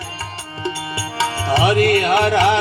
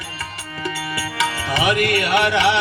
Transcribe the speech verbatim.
Harihar